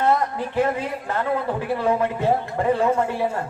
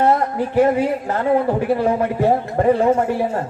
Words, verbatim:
ನೀ ಕೇಳ್ದಿ ನಾನು ಒಂದು ಹುಡುಗಿನ ಲವ್ ಮಾಡಿದ್ದೆ, ಬರೀ ಲವ್ ಮಾಡಿಲ್ಲ.